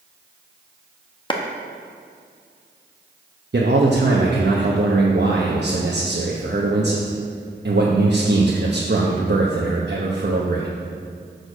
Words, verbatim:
Yet all the time I could not help wondering why it was so necessary for her to win something, and what new schemes could have sprung to birth in her ever-fertile brain.